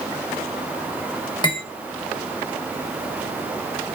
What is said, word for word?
(no speech)